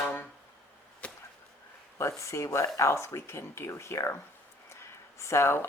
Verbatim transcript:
Um, let's see what else we can do here. So